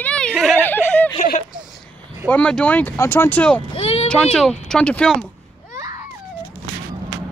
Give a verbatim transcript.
What am I doing? I'm trying to, trying to, trying to film.